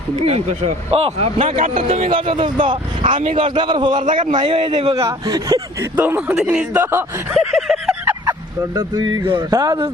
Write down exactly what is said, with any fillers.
না কাটটা তুমি গছো দোস্ত আমি গছলে আবার ফোলার জায়গা নাই হয়ে যাবো গা তোমার জিনিস তো তোরটা তুই গছ হ্যাঁ